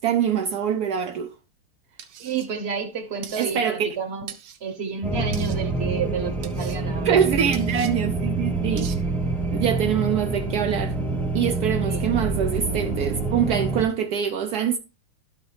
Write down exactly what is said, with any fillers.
te animas a volver a verlo. Y pues ya ahí te cuento. Espero que el siguiente año del que, de los que salgan ahora. El siguiente año, sí, sí, sí. Ya tenemos más de qué hablar. Y esperemos que más asistentes cumplan con lo que te digo. O sea,